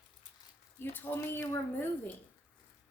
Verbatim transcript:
You told me you were moving.